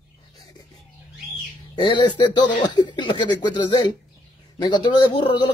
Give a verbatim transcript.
Él es de todo. Lo que me encuentro es de él. Me encontré uno de burro.